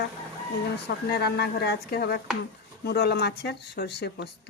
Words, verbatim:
এই জন্য স্বপ্নের রান্নাঘরে আজকে হবে মুরলা মাছের সরষে পোস্ত।